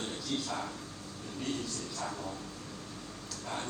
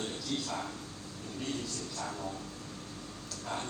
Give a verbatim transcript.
สี่สามหรือได้ยินเสียงสามร้อง